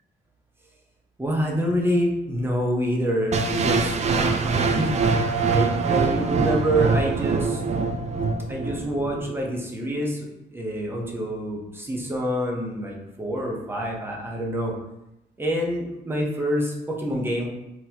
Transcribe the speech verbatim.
Well, I don't really know either because I, I remember I just I just watched like the series uh, until season like four or five. I, I don't know. And my first Pokemon game